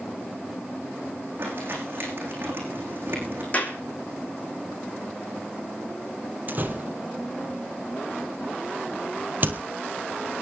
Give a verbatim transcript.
(no speech)